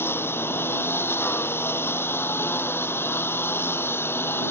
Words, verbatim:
(no speech)